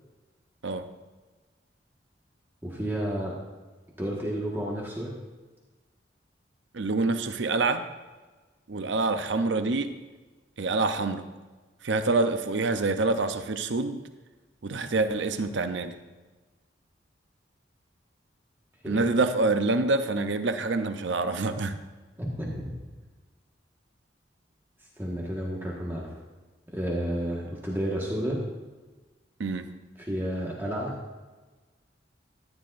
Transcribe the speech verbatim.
اه. وفيها، انت قلت ايه اللوجو عن نفسه ايه؟ اللوجو نفسه فيه قلعة، والقلعة الحمراء دي هي قلعة حمراء فيها تلات فوقيها زي تلات عصافير سود، وتحتها الاسم بتاع النادي. حلو. النادي ده في ايرلندا، فانا جايب لك حاجة انت مش هتعرفها. استنى كده ممكن اكون عارف. آه، قلت دايرة سودا امم. فيها قلعة.